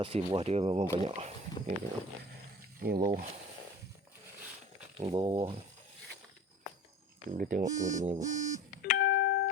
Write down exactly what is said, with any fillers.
Pasti buah dia memang banyak. Ini, ini bawah, ini bawah. Boleh tengok tu dia punya buah.